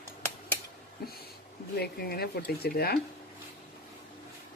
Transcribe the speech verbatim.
ഇതിലേക്ക് ഇങ്ങനെ പൊട്ടിച്ചിടുക.